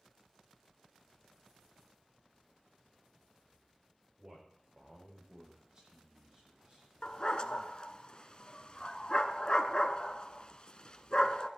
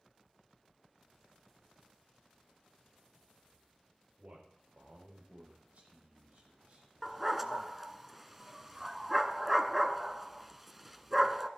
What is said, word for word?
What foul words he uses.